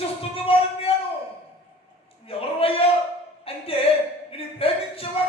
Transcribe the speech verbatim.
చూస్తున్న వాడు నేను ఎవరు అయ్యా అంటే నేను ప్రేమించేవాడు